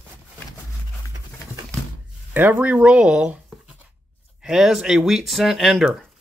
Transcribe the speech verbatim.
Every roll has a wheat scent ender.